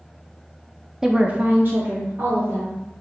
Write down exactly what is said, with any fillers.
They were fine children, all of them.